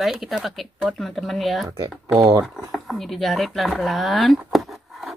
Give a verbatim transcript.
Baik, kita pakai pot teman-teman ya. Pakai pot. Jadi jari pelan-pelan.